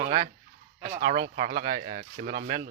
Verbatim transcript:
Oke, as arong par lakai cameraman